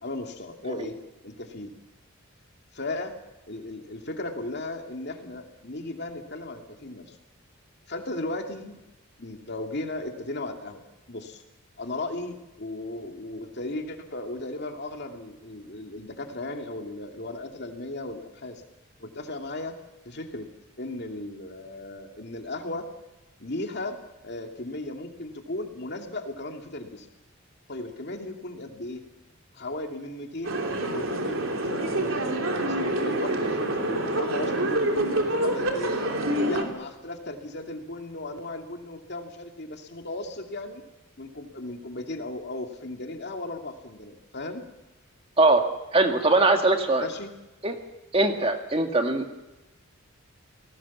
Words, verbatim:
عامل مشترك هو ايه؟ الكافيين. فالفكره كلها ان احنا نيجي بقى نتكلم عن الكافيين نفسه. فانت دلوقتي لو جينا ابتدينا مع القهوه، بص انا رايي وتقريبا وتقريبا اغلب الدكاتره يعني او الورقات العلميه والابحاث متفقه معايا في فكره ان ان القهوه ليها كميه ممكن تكون مناسبه وكمان مفيده للجسم. طيب الكميه دي بتكون قد ايه؟ حوالي من مئتين مع اختلاف تركيزات البن وانواع البن وبتاع ومش عارف ايه، بس متوسط يعني من من كوبايتين او او فنجانين قهوه لاربع فنجانات، فاهم؟ اه حلو. طب انا عايز اسالك سؤال. ماشي. انت انت من